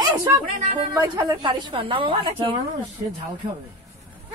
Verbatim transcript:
মুম্বাই ঝালের কারিশমা না মামা নাকি? মানুষ সে ঝাল খাবে।